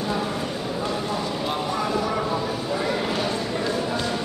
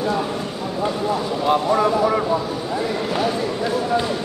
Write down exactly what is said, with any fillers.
On va prendre le droit.